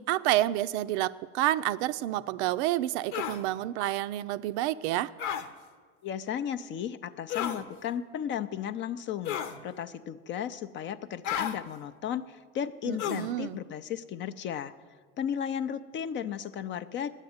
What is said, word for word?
Apa yang biasa dilakukan agar semua pegawai bisa ikut membangun pelayanan yang lebih baik ya? Biasanya sih atasan melakukan pendampingan langsung, rotasi tugas supaya pekerjaan nggak monoton, dan insentif Mm-mm. berbasis kinerja. Penilaian rutin dan masukan warga